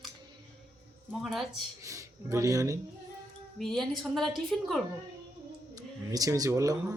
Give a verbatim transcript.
মহারাজ বিরিয়ানি বিরিয়ানি সন্ধ্যাবেলা টিফিন করবো মিছি মিছি বললাম না